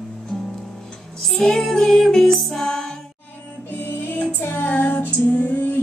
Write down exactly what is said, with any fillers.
Sitting beside, be tough to